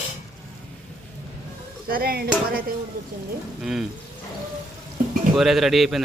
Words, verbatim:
సరేనండి, కూర అయితే ఉడికొచ్చింది. కూర అయితే రెడీ అయిపోయింది.